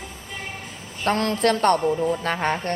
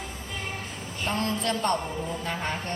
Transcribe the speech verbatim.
ต้องเชื่อมต่อบลูทูธนะคะ